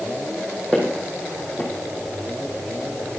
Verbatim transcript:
(no speech)